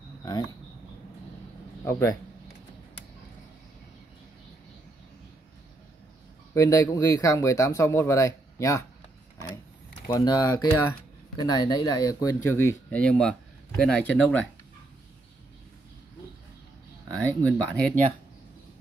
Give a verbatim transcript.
Đấy. Ốc đây. Bên đây cũng ghi khang mười tám sáu mốt vào đây nha. Đấy. Còn uh, cái uh, cái này nãy lại quên chưa ghi, nhưng mà cái này chân ốc này. Đấy, nguyên bản hết nha.